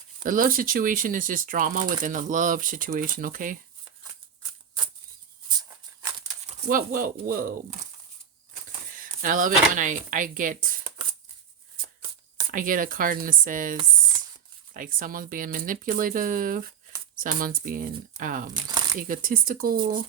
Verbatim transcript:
The love situation is just drama within a love situation, okay? Whoa, whoa, whoa. And I love it when I, I get I get a card and it says, like, someone's being manipulative, someone's being um, egotistical,